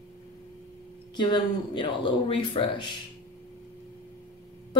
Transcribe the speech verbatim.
give them, you know, a little refresh.